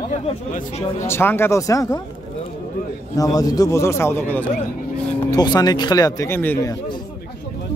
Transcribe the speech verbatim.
Changga olsa aka? Navazida bozor savdo qilyapti. to'qson ikki qilyapti ekan, bermayapti.